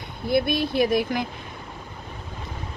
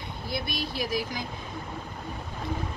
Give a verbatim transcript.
ये भी ये देख लें,